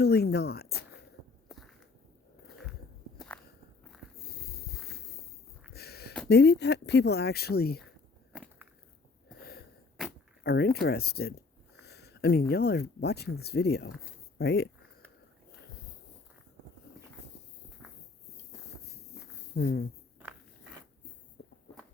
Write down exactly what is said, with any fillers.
really not. Maybe people actually are interested. I mean, y'all are watching this video, right? Hmm.